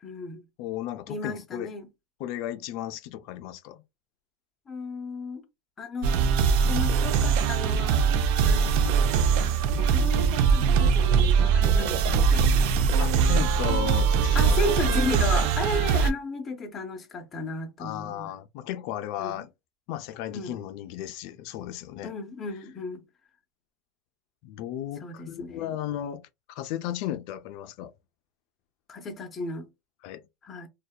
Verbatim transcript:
うん。こう、なんか見ま特にこれしたね。これが一番好きとかありますか？うーん、あの、面白かったのは、なんだっけ、お風呂場っていうじゃないですか、ハリー・ポッターの。あ、千と千あ、尋千と千尋。あれ、あの、見てて楽しかったなと思います。ああ、ま、結構あれうん、は、ま、世界的にうん、も人気ですし、そうですよね。うんうんうん。そうで僕すね。はあの、風立ちぬってわかりますか？風立ちぬ。はい。はい。